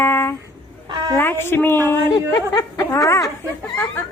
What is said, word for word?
Lakshmi.